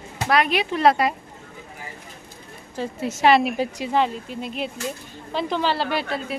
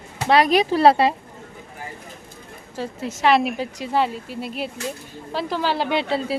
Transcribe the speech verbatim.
मागे तुला काय तर ती शहाणी बच्ची झाली, तिने घेतली. पण तुम्हाला भेटेल ते